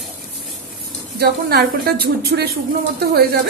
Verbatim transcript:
যখন নারকেলটা ঝুরঝুরে শুকনো মতো হয়ে যাবে